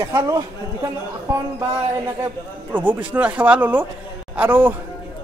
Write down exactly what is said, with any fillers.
দেখালোঁ যিখন আসন বা এনেকৈ প্ৰভু বিষ্ণুৰ সেৱা ল'লোঁ আৰু